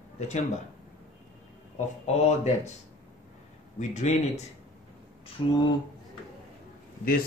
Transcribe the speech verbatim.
the chamber of all debts. We drain it through this